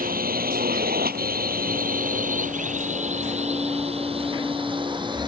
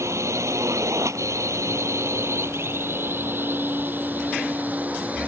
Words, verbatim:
(no speech)